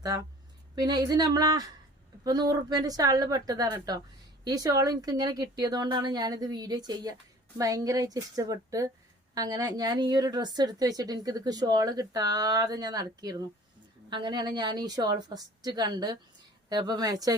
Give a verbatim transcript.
അവസ്ഥ. പിന്നെ ഇത് നമ്മളാ ഇപ്പൊ നൂറ് റുപ്യന്റെ ഷാളിൽ പെട്ടതാണ് കേട്ടോ. ഈ ഷോൾ എനിക്ക് ഇങ്ങനെ കിട്ടിയതുകൊണ്ടാണ് ഞാനിത് വീഡിയോ ചെയ്യുക. ഭയങ്കരമായിട്ട് ഇഷ്ടപ്പെട്ട് അങ്ങനെ ഞാൻ ഈ ഒരു ഡ്രസ്സ് എടുത്ത് വെച്ചിട്ട് എനിക്ക് ഇതൊക്കെ ഷോള് കിട്ടാതെ ഞാൻ നടക്കിയിരുന്നു. അങ്ങനെയാണ് ഞാൻ ഈ ഷോൾ ഫസ്റ്റ് കണ്ട് അപ്പൊ മാച്ച്